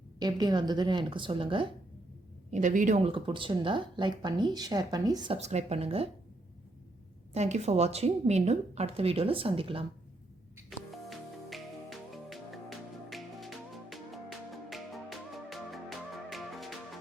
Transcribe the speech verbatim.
எப்படி வந்ததுன்னு எனக்கு சொல்லுங்கள். இந்த வீடியோ உங்களுக்கு பிடிச்சிருந்தா லைக் பண்ணி ஷேர் பண்ணி சப்ஸ்கிரைப் பண்ணுங்கள். தேங்க்யூ ஃபார் வாட்சிங். மீண்டும் அடுத்த வீடியோவில் சந்திக்கலாம்.